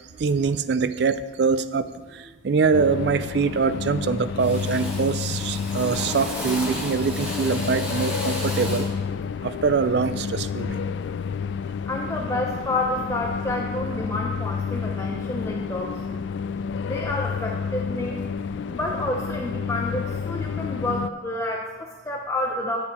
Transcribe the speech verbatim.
Evenings when the cat curls up near uh, my feet or jumps on the couch and purrs uh, softly, making everything feel a bit more comfortable after a long stressful day. And the best part is that cats don't demand constant attention like dogs do. They are affectionate but also independent, so you can work, relax, or step out without